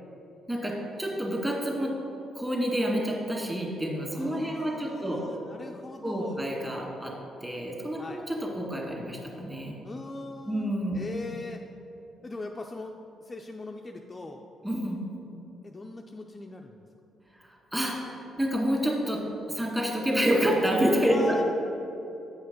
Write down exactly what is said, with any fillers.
なんかちょっと部活も高にで辞めちゃったしっていうのは、その辺はちょっとああ、なるほ後ど。悔があって、その辺ははい。ちょっと後悔がありましたかね。ううーん。えん。え。え、でもやっぱその青春もの見てるとうん。え、どんな気持ちになるんですか？あ、なんかもうちょっと参加しとけばよかったみたいな。ああ。